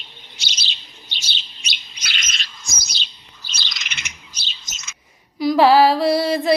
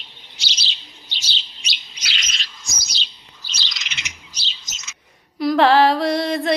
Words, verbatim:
भाव